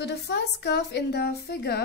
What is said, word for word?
So the first curve in the figure